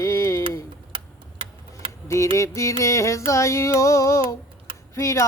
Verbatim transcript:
ধীরে ধীরে যাইও ফিরা